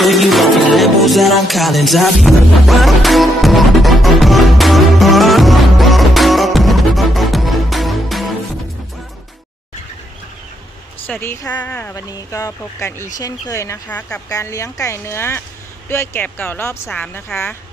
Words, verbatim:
You want the Lambos out on Collins, I beสวัสดีค่ะวันนี้ก็พบกันอีกเช่นเคยนะคะกับการเลี้ยงไก่เนื้อด้วยแกบเก่ารอบสามนะคะ